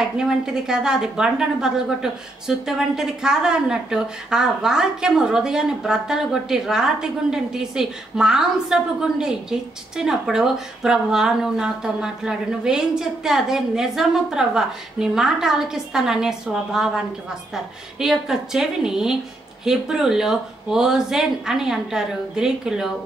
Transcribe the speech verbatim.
అగ్ని వంటిది కాదా, అది బండను బదలుగొట్టు సుత్తి వంటిది కాదా అన్నట్టు ఆ వాక్యము హృదయాన్ని బ్రద్దలు కొట్టి రాతి గుండెని తీసి మాంసపు గుండె ఇచ్చినప్పుడు ప్రభువా నువ్వు నాతో మాట్లాడు, నువ్వేం చెప్తే అదే నిజము ప్రభువా, నీ మాట ఆలకిస్తాననే స్వభావానికి వస్తారు. ఈ యొక్క చెవిని హిబ్రూలో ఓజెన్ అని అంటారు, గ్రీకులో